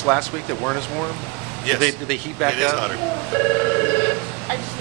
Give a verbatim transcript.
last week that weren't as warm? Yes. Did they, did they heat back up? It is hotter.